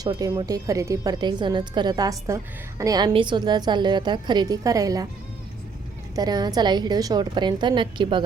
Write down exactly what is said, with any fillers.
छोटे मोठे खरेदी प्रत्येकजणच करत असतं आणि आम्ही सुद्धा चाललो आहे आता खरेदी करायला. तर चला व्हिडिओ शेवटपर्यंत नक्की बघा.